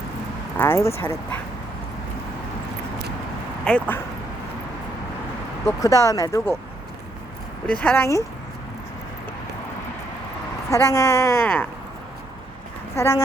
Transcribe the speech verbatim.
아이고 잘했다. 아이고. 또 그 다음에 누구? 우리 사랑이? 사랑아. 사랑아.